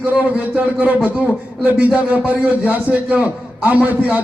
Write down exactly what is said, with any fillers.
કરો, વેચાણ કરો બધું. એટલે બીજા વેપારીઓ જ્યાં છે કે આમાંથી